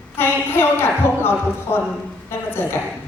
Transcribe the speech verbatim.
ให้ให้โอกาสพวกเราทุกคนได้มาเจอกัน